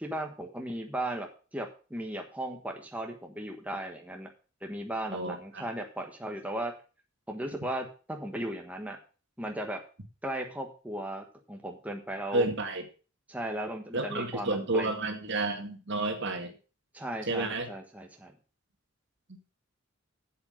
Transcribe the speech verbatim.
ที่บ้านผมเขามีบ้านแบบที่แบบมีแบบห้องปล่อยเช่าที่ผมไปอยู่ได้อะไรเงี้ยน่ะหรือมีบ้านโอแบบหลังข้างๆเนี่ยปล่อยเช่าอยู่แต่ว่าผมจะรู้สึกว่าถ้าผมไปอยู่อย่างนั้นน่ะมันจะแบบใกล้ครอบครัวของผมเกินไปแล้วเกินไปใช่แล้วมันมันแล้วความเป็นจะมีความส่วนตัวแบบเกรงมันจะน้อยไปใช่ใช่ใช่ไหมใช่ใช่ใช่